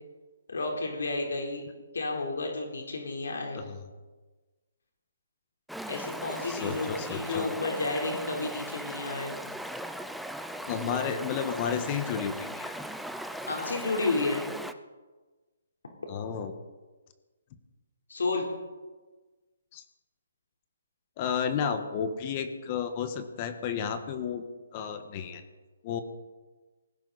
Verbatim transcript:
Rocket भी आएगा ही, क्या होगा जो नीचे नहीं आए? हाँ। ऐसा अभी भी हो सोचो, रहा है कि सोचो। ऊपर जा रहे हैं कभी नीचे नहीं आ रहे हैं। हमारे मतलब हमारे से ही जुड़ी हुई है। हमसे ही जुड़ी हुई है। हाँ। सोल। अ, ना वो भी एक हो सकता है पर यहाँ पे वो अ, नहीं है वो